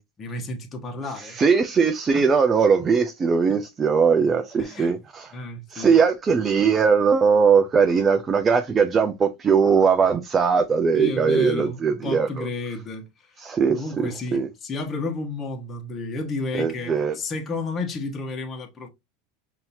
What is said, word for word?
Ne hai mai sentito parlare? Sì, sì, sì, no, no, l'ho visti, l'ho visti, ho voglia, sì, sì. Eh, sì. Sì, anche lì erano carine, anche una grafica già un po' più avanzata Sì, dei è Cavalieri dello vero, un po' Zodiaco. upgrade. Sì, sì, Comunque sì, sì, si apre proprio un mondo, Andrea. Io direi è che vero. secondo me ci ritroveremo ad, appro-